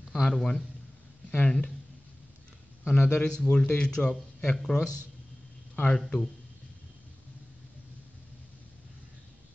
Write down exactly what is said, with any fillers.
R one and another is voltage drop across R two.